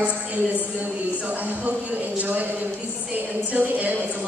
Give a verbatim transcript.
in this movie. So I hope you enjoy it, and please stay until the end. It's a